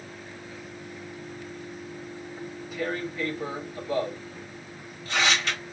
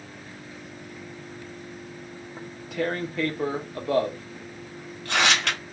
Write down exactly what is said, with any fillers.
tearing paper above.